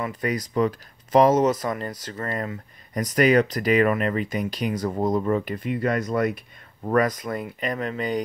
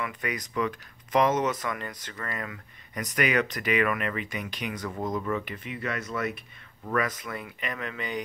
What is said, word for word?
on Facebook, follow us on Instagram, and stay up to date on everything Kings of Willowbrook. If you guys like wrestling, M M A,